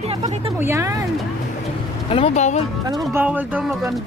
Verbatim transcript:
Kaya pakita mo yan. Alam mo bawal, alam mo bawal daw mag-ano